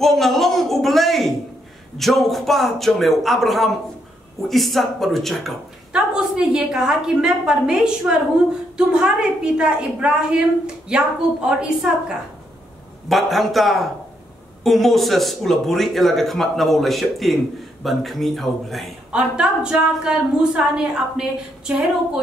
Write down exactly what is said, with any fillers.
O ngalong ublay. Jong pa chomeu Abraham u Isaac पर Jacob. तब उसने ये कहा कि मैं परमेश्वर हूँ तुम्हारे पिता इब्राहिम, याकूब और इसहाक का. But hangta u Moses ulaburi elaga khamat na bola shepting ban khmi hau blai. और तब जाकर मूसा ने अपने चेहरों को